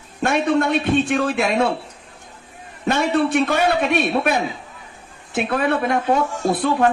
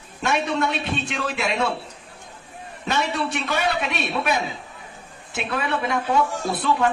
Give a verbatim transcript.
Naitum nali piciroi dari nom. Naitum cingkoya lo kadi bukan. Cingkoya lo pernah pop usupan